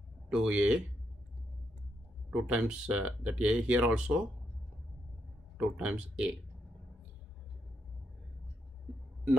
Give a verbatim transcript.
two a, two times uh, that a, here also two times a.